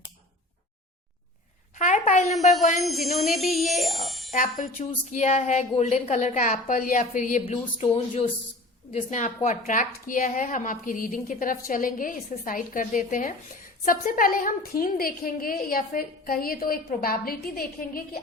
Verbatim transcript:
हाय pile number one, जिन्होंने भी ये एप्पल चूज किया है, गोल्डन कलर का एप्पल या फिर ये ब्लू स्टोन जो जिसने आपको अट्रैक्ट किया है, हम आपकी रीडिंग की तरफ चलेंगे। इसे साइड कर देते हैं। सबसे पहले हम थीम देखेंगे या फिर कहिए तो एक प्रोबेबिलिटी देखेंगे कि